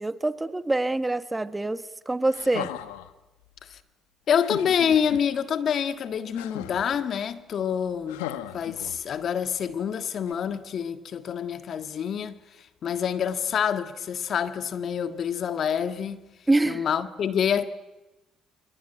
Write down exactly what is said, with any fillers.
Eu tô tudo bem, graças a Deus. Com você? Eu tô bem, amiga, eu tô bem. Acabei de me mudar, né? Tô Que bom. faz agora é a segunda semana que, que eu tô na minha casinha, mas é engraçado porque você sabe que eu sou meio brisa leve. Eu mal peguei,